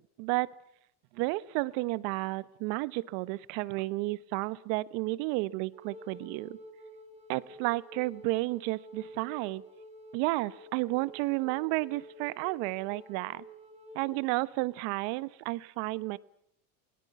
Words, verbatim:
But there's something about magical discovering new songs that immediately click with you. It's like your brain just decides, yes, I want to remember this forever like that. And you know, sometimes I find my